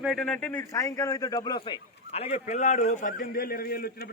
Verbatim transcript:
ఏంటంటే మీకు సాయంకాలం అయితే డబ్బులు వస్తాయి. అలాగే పిల్లాడు పద్దెనిమిది ఏళ్ళు ఇరవై ఏళ్ళు వచ్చినప్పుడు